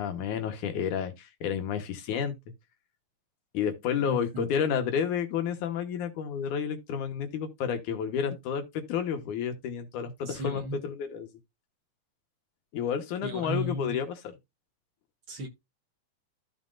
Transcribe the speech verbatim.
a menos, era, era más eficiente. Y después lo boicotearon adrede con esa máquina como de rayos electromagnéticos para que volvieran todo al petróleo, pues ellos tenían todas las plataformas sí. petroleras. ¿Sí? Igual suena Igual, como algo que podría pasar. Sí.